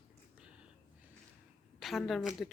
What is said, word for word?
ঠান্ডার মধ্যে